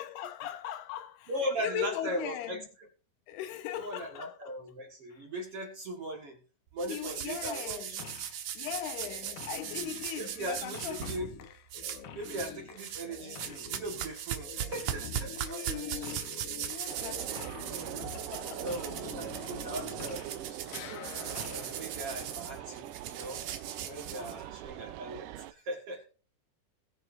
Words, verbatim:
No one that the Maybe last time was forget. vexing. No one that last time was vexing. You wasted two money. Money He, for data. yes, yes, I did. He did. Maybe He I was should be upset. taking. Maybe I'm taking this energy to you know be phone. Not even. So I think that uh, when they are active, you know, when they are showing their talent.